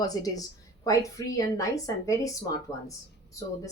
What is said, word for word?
because it is quite free and nice and very smart ones. So this